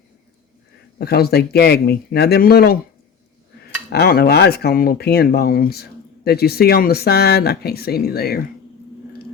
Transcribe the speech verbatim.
because they gag me. Now them little, I don't know, I just call them little pin bones that you see on the side. I can't see any there.